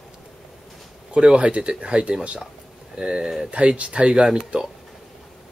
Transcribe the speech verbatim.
これを履いてて、履いていました。えー、タイチタイガーミット。